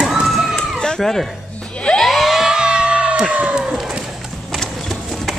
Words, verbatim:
Shredder. Yeah!